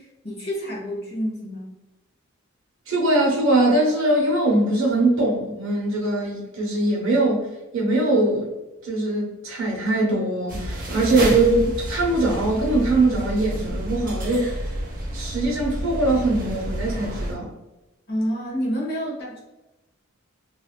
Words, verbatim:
你去采过菌子吗？去过呀，去过呀，但是因为我们不是很懂，我们这个就是也没有也没有就是踩太多，而且就看不着，根本看不着，眼什么不好，就实际上错过了很多，回来才知道。啊，你们没有打